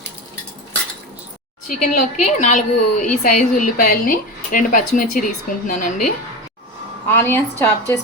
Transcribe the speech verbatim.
చికెన్లోకి నాలుగు ఈ సైజు ఉల్లిపాయలని, రెండు పచ్చిమిర్చి తీసుకుంటున్నానండి. ఆనియన్స్ చాప్ చేసి